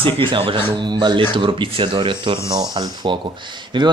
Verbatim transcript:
Sì, qui stiamo facendo un balletto propiziatorio attorno al fuoco.